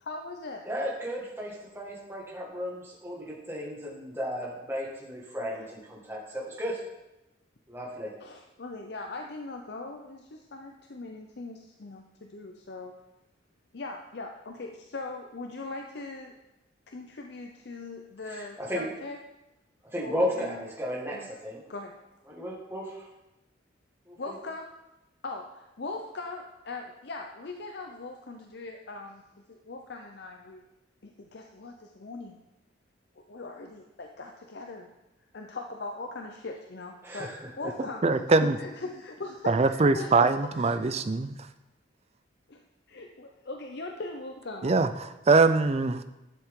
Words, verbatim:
How was it? Yeah, good. Face to face, breakout rooms, all the good things, and uh, made some new friends and contacts. So it was good. Lovely. Well, yeah, I did not go. It's just I had too many things, you know, to do. So, yeah, yeah. Okay. So, would you like to contribute to the I think, subject? I think Wolfgang is going next. I think. Go ahead. Wolf. Wolf. Wolfgang. Oh, Wolfgang. Uh, yeah, we can have Wolfgang to do it. Um, because Wolfgang and I, we, guess what? This morning, we already like got together and talk about all kind of shit, you know. But Wolfgang. I can. I have refined my vision. Okay, your turn, Wolfgang. Yeah. Um.